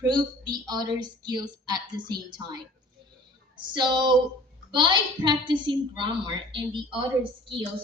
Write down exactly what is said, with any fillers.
improve the other skills at the same time. So by practicing grammar and the other skills,